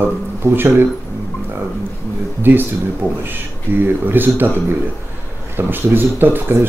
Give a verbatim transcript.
Получали действенную помощь, и результаты были. Потому что результат в конечном